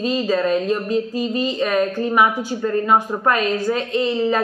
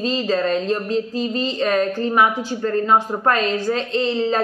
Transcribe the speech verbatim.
condividere gli obiettivi eh, climatici per il nostro paese e la